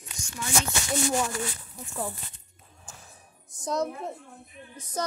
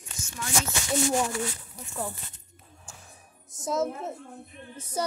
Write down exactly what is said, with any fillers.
Smarties in water. Let's go. Sub, sub.